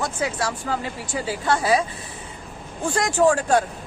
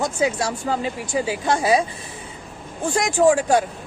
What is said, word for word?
बहुत से एग्जाम्स में हमने पीछे देखा है, उसे छोड़कर